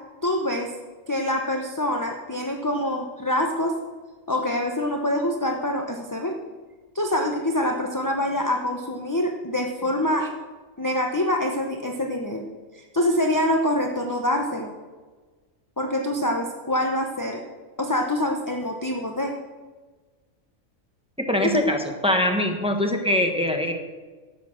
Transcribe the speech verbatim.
tú ves que la persona tiene como rasgos, o que a veces uno puede juzgar, pero eso se ve. Tú sabes que quizá la persona vaya a consumir de forma negativa ese, ese dinero. Entonces sería lo correcto no dárselo, porque tú sabes cuál va a ser, o sea, tú sabes el motivo de. Sí, pero en ese caso, para mí, cuando tú dices que eh,